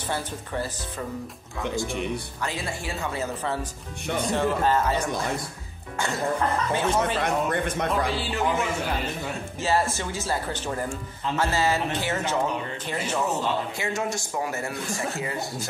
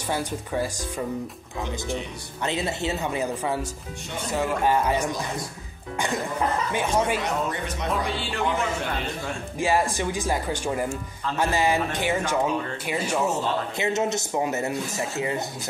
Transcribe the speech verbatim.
Friends with Chris from primary school, and he didn't, he didn't have any other friends, Shut so uh, I let him. Mate, Harvey, Harvey, my Harvey, you know you weren't friends. Yeah, so we just let Chris join in, and, and then, then Kieran John, Kieran John, Kieran John just spawned in in the sixth years. So